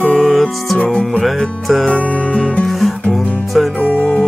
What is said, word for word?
kurz zum Retten und sein Ohr